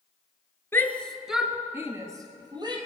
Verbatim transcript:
Mister Penis, please.